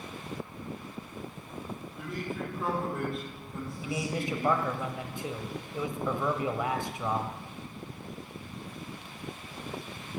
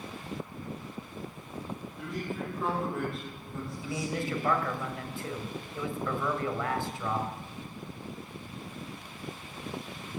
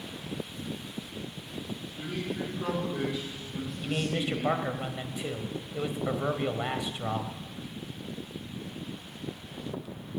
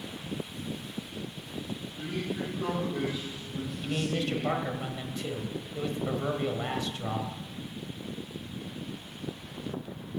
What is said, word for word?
Me and Mister Barker run them too. It was the proverbial last straw.